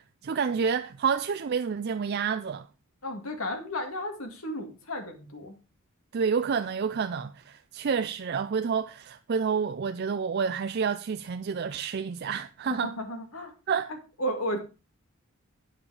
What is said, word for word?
就感觉好像确实没怎么见过鸭子。哦，对，感觉鸭鸭子吃卤菜更多。对，有可能，有可能，确实，回头回头，我觉得我我还是要去全聚德吃一下。哈哈。哎，我我